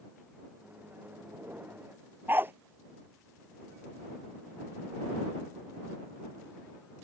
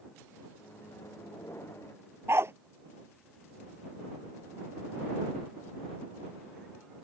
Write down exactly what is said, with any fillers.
(no speech)